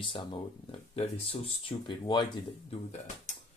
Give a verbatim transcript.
mode. That is so stupid. Why did they do that?